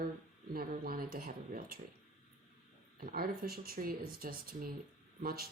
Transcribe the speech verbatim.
never wanted to have a real tree. An artificial tree is just, to me, much